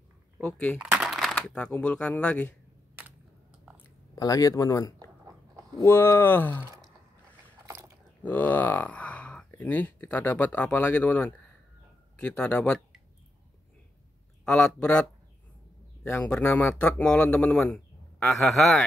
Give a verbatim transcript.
Oke, kita kumpulkan lagi. Apalagi ya teman-teman. Wah. Wah. Ini kita dapat apa lagi teman-teman? Kita dapat alat berat yang bernama truk molen teman-teman. Ahahai.